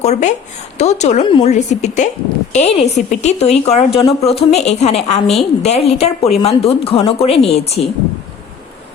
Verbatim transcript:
করবে। তো চলুন মূল রেসিপিতে। এই রেসিপিটি তৈরি করার জন্য প্রথমে এখানে আমি দেড় লিটার পরিমাণ দুধ ঘন করে নিয়েছি।